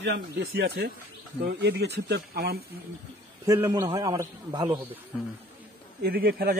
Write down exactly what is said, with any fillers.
বেশি আছে, তো এদিকে ছিপটা আমার ফেললে মনে হয় আমার ভালো হবে, এদিকে ফেলা